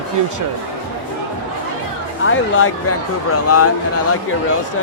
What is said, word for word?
Future. I like Vancouver a lot, and I like your real estate.